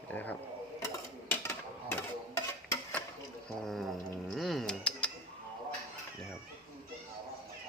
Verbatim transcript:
นะครับอืมนะครับ